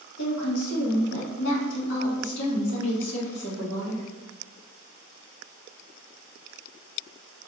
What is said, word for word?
They will consume, but not kill all of the stones under the surface of the water.